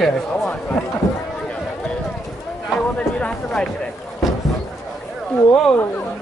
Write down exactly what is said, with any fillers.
Okay. All right, well then you don't have to ride today. Whoa.